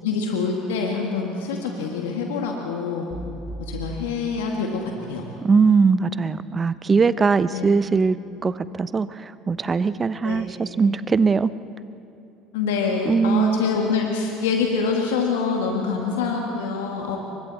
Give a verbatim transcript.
분위기 좋을 때 한번 슬쩍 얘기를 해 보라고 어 제가 해야 될 것 같아요. 음 맞아요. 아 기회가 있으실 것 같아서 어 잘 네. 해결하셨으면 좋겠네요. 네. 아 음. 제가 오늘 얘기 들어 주셔서 너무 감사하고요. 어